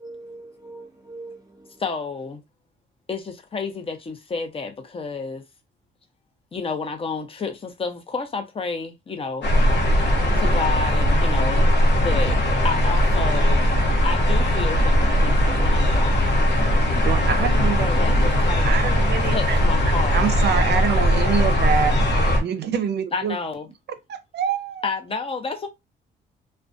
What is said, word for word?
So it's just crazy that you said that, because, you know, when I go on trips and stuff, of course I pray, you know, to God, and, you know, but I also, I do feel something when I'm driving. Well, I, you know, that just like touched my heart. I'm sorry, I don't know any of that. You're giving me. I know. I know. That's what.